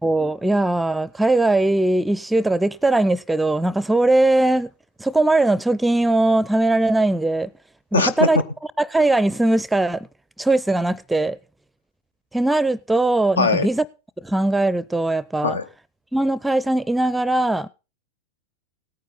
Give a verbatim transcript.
こう、いやー、海外一周とかできたらいいんですけど、なんかそれ、そこまでの貯金を貯められないんで、なんか働きながら海外に住むしかチョイスがなくて、ってなると、なんかはい。ビザ考えると、やっぱ、はい。今の会社にいながら、